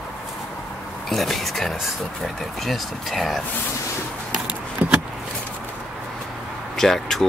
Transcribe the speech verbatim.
That piece kind of slipped right there, just a tad. Jack tool.